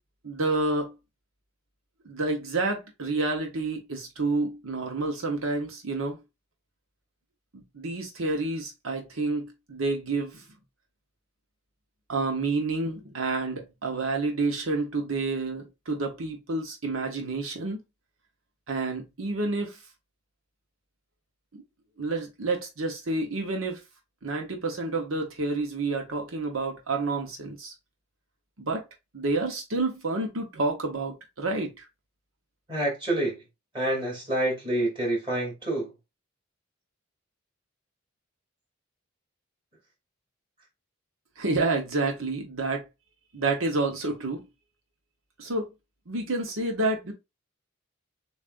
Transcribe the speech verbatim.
the the exact reality is too normal sometimes, you know. These theories, I think, they give a meaning and a validation to the to the people's imagination. And even if, let's let's just say, even if ninety percent of the theories we are talking about are nonsense, but they are still fun to talk about, right? Actually, and uh, slightly terrifying too. Yeah, exactly, that that is also true. So we can say that